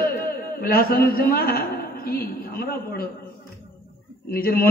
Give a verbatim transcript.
বলে হাসানুজ্জামান কি আমরা বড় নিজের